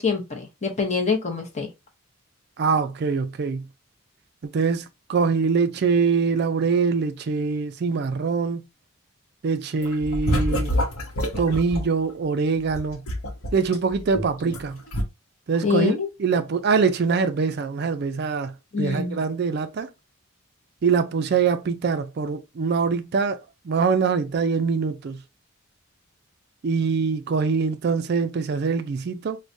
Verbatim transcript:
siempre, dependiendo de cómo esté. Ah, ok, ok. Entonces cogí leche laurel, leche cimarrón, leche tomillo, orégano, le eché un poquito de paprika. Entonces cogí Sí. y la puse, ah, le eché una cerveza, una cerveza vieja Mm, grande de lata y la puse ahí a pitar por una horita, más o menos ahorita diez minutos. Y cogí entonces, empecé a hacer el guisito